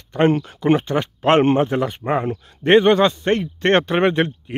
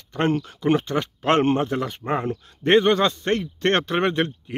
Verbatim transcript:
están con nuestras palmas de las manos, dedos de aceite a través del tiempo.